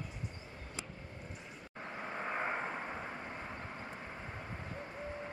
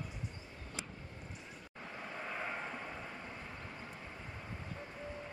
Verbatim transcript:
(no speech)